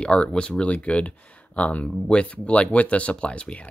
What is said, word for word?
The art was really good um, with like with the supplies we had.